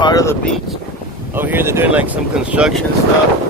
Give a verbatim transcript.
part of the beach. Over here they're doing like some construction stuff.